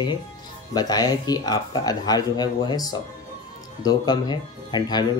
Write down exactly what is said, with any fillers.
बताया है कि आपका आधार जो है वो है सौ, दो कम है अंठानवे